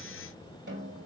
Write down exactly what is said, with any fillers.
(no speech)